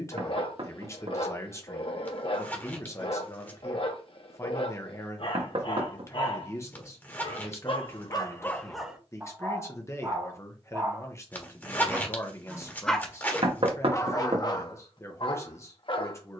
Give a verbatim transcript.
Utah, they reached the desired stream, but the Beaversides did not appear. Finding their errand proved entirely useless, and they started to return into camp. The experience of the day, however, had admonished them to be on guard against surprises. They traveled a few miles. Their horses, which were